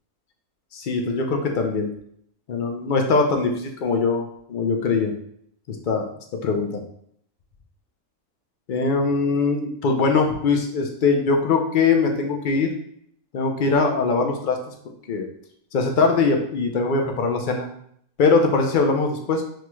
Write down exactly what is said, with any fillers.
Sí, pues yo creo que también. Bueno, no estaba tan difícil como yo, como yo creía esta, esta pregunta. Em, pues bueno, Luis, este, yo creo que me tengo que ir. Tengo que ir a, a lavar los trastes porque se hace tarde y, y también voy a preparar la cena. Pero ¿te parece si hablamos después?